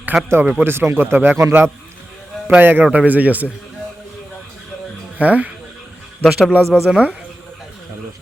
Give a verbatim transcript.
খাটতে হবে, পরিশ্রম করতে হবে। এখন রাত প্রায় এগারোটা বেজে গেছে, হ্যাঁ দশটা প্লাস বাজে না?